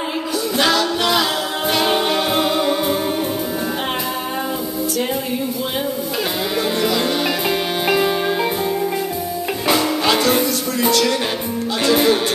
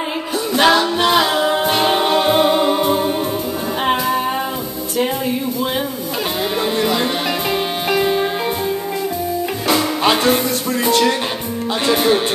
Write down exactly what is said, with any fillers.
Tell you when. I took this pretty chick, I took her